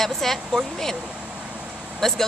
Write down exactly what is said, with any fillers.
Habitat for Humanity. Let's go.